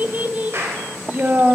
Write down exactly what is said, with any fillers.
Your